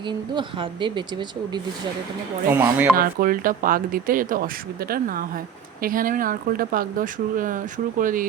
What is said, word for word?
কিন্তু হাত দিয়ে বেছে বেছে উঠিয়ে দিচ্ছি যাতে তোমার পরে নারকোলটা পাক দিতে যাতে অসুবিধাটা না হয়। এখানে আমি নারকোলটা পাক দেওয়া শুরু শুরু করে দিই।